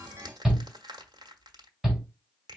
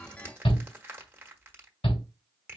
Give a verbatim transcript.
(no speech)